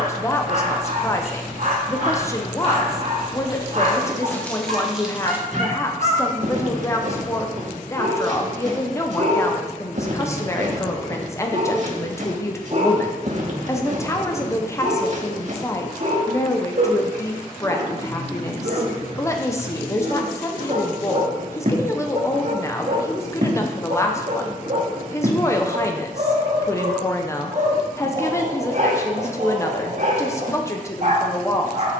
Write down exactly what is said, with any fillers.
That was not surprising. The question was, was it fair to disappoint one who had, perhaps, some little grounds for after all, he had been no more gallant than was customary from a prince and a gentleman to a beautiful woman. As the towers of their castle came in sight, Merriwig drew a deep breath of happiness. "Let me see, there's that ten-footed bull. He's getting a little old now, but he was good enough for the last one." "His Royal Highness," put in Coronel, "has given his affections to another," just muttered to them from the walls.